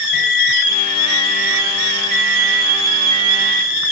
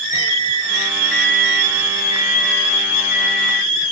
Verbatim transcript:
(no speech)